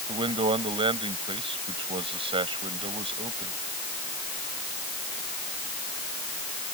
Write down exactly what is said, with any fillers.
The window on the landing place, which was a sash window, was open.